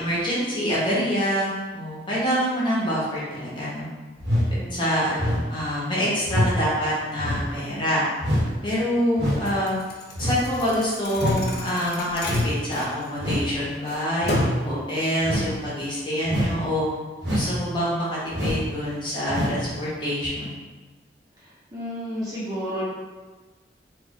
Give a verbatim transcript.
emergency, aberya, o kailangan mo ng buffer talaga 'no. Sa ano, ah, may extra ka dapat na pera. Pero, ah, saan mo ba gustong, ah, makatipid sa accommodation ba, yung hotels, yung pag-i-stayan niyo o gusto mo bang makatipid dun sa transportation? Hmm, siguro